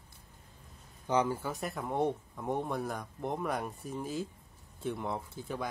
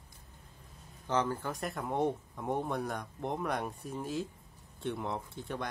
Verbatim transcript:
Rồi mình khảo sát hàm U. Hàm U mình là bốn lần sin x trừ một chia cho ba.